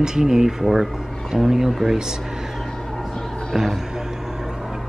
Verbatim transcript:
seventeen eighty-four, Colonial Grace. Uh,